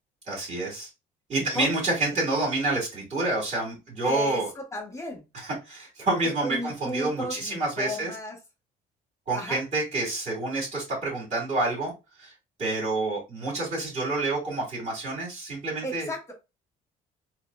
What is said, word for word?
Así es. Y también ¿No? mucha gente no domina la escritura, o sea, mm, yo Eso también, yo que mismo me he ponen confundido puntos ni muchísimas veces comas. con Ajá. gente que según esto está preguntando algo, pero muchas veces yo lo leo como afirmaciones, simplemente Exacto.